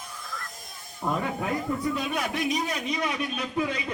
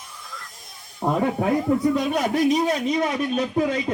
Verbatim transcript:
அட கை பிடிச்சிருந்தாங்க அப்படியே நீவா நீவா அப்படின்னு லெஃப்ட் ரைட்